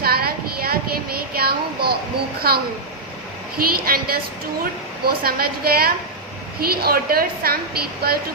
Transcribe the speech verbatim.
इशारा किया कि मैं क्या हूँ, भूखा हूँ। He understood, वो समझ गया। He ordered some people to